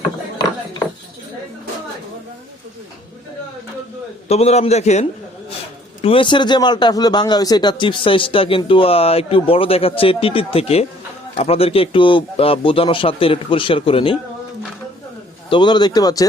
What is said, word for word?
তো বন্ধুরা আপনি দেখেন টু এস এর যে মালটা আসলে ভাঙা হয়েছে, এটা চিপ সাইজটা কিন্তু একটু বড় দেখাচ্ছে টিটির থেকে। আপনাদেরকে একটু বোঝানোর সাথে একটু পরিষ্কার করে নিই। তো বন্ধুরা দেখতে পাচ্ছেন